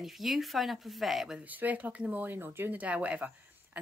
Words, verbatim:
And if you phone up a vet, whether it's three o'clock in the morning or during the day or whatever, and